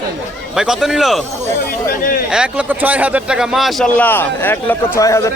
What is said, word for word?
ভাই কত নিল? এক লক্ষ ছয় হাজার টাকা। মাশাআল্লাহ, এক লক্ষ ছয় হাজার